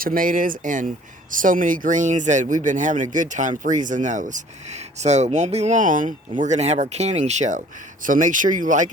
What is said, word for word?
tomatoes and so many greens that we've been having a good time freezing those. So it won't be long, and we're going to have our canning show. So make sure you like